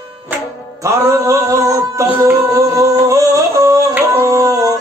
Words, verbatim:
Karı ottalı